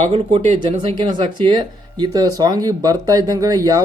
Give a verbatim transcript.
ಬಾಗಲಕೋಟೆ ಜನಸಂಖ್ಯೆನ ಸಾಕ್ಷಿ ಈತ ಸಾಂಗ್ ಬರ್ತಾ ಇದ್ದಂಗ ಯಾವ